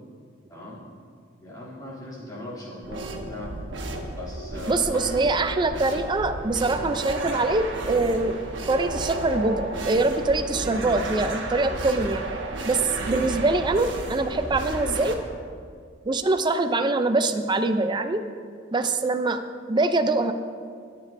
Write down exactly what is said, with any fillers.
بص بص هي احلى طريقه بصراحه مش هيكون عليك آه، طريقه السكر البودره، يا ربي طريقه الشربات هي الطريقه الكومن، بس بالنسبه لي انا انا بحب اعملها ازاي. مش انا بصراحه اللي بعملها، انا بشرف عليها يعني، بس لما باجي ادوقها